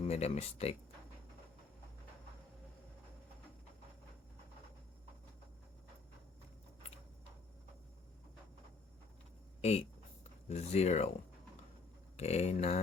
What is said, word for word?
made a mistake. eight, zero. Okay, nine.